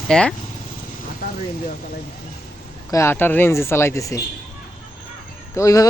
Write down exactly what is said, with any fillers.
হ্যাঁ আটার রেঞ্জে চালাইতেছে কয় আটার রেঞ্জে চালাইতেছে তো ওইভাবে